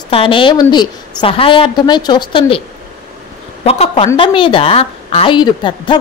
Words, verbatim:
తానే ఉంది, సహాయార్థమై చూస్తుంది. ఒక కొండ మీద ఐదు పెద్ద